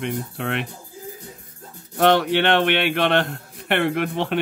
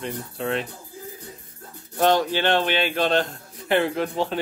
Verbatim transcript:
Inventory. Well, you know, we ain't got a very good one